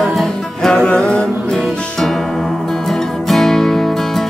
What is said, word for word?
heavenly shore.